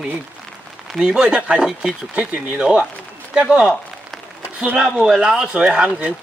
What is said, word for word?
年年尾才开始起出起一年路啊，结果斯拉姆的老水行情